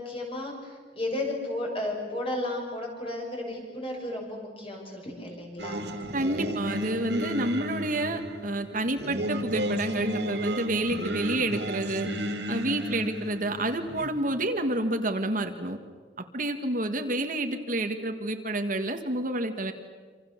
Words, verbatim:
முக்கியமா எது எது போ அ போடலாம், போடக்கூடாதுங்கிற விழிப்புணர்வு ரொம்ப முக்கியம்னு சொல்றீங்க இல்லைங்களா? கண்டிப்பா. அது வந்து நம்மளுடைய அ தனிப்பட்ட புகைப்படங்கள், நம்ம வந்து வேலைக்கு வெளிய எடுக்கிறது, அ வீட்ல எடுக்கிறது, அது போடும்போதே நம்ம ரொம்ப கவனமா இருக்கணும். அப்படி இருக்கும்போது, வேலை இடத்துல எடுக்கிற புகைப்படங்கள்ல சமூக வலைதள